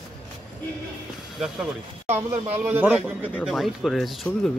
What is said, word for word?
যাত্রা করি আমাদের মালবাজারে একজনকে দিতে বাইট করে আছে ছবি করবি